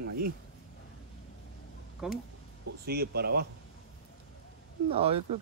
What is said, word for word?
Ahí. ¿Cómo? ¿O sigue para abajo? No, yo creo